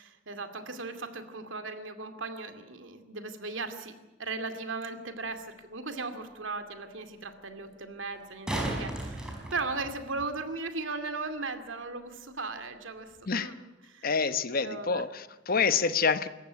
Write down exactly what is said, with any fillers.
Esatto, anche solo il fatto che comunque magari il mio compagno i deve svegliarsi relativamente presto, perché comunque siamo fortunati, alla fine si tratta delle otto e mezza, niente di che. Però magari se volevo dormire fino alle nove e mezza non lo posso fare, già questo Eh sì, vedi, può può esserci anche